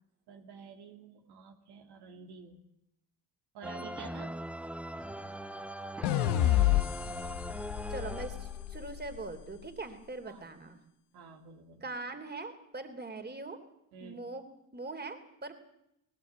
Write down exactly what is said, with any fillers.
पर बहरी हूँ, आंख है और अंधी हूँ। और आगे क्या था? चलो मैं शुरू से बोलती हूँ, ठीक है, फिर बताना। हाँ बोलो बोलो। कान है पर बहरी हूँ, मुंह मुंह है पर